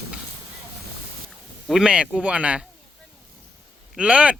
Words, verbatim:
อุ้ยแม่กูบ่นะเลิศ